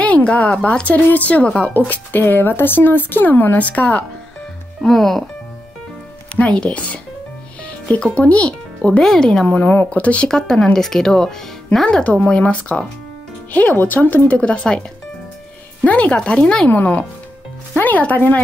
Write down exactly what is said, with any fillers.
メインがバーチャル YouTuber が多くて、私の好きなものしかもうないです。で、ここにお便利なものを今年買ったなんですけど、何だと思いますか？部屋をちゃんと見てください。何が足りないもの何が足りない